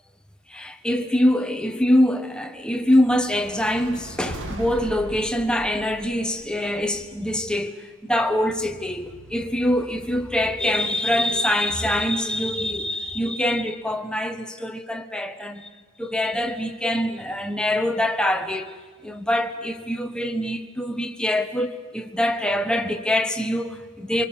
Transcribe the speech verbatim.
if you if you uh, if you must examine both location, the energy is, uh, is district, the old city. If you if you track temporal science science you you, you can recognize historical pattern. Together we can uh, narrow the target. But if you will need to be careful, if the traveler decades you, they